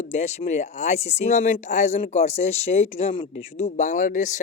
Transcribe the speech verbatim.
দেশ মিলে ICC tournament আয়োজন করছে। সেই টুর্নামেন্টে শুধু বাংলাদেশ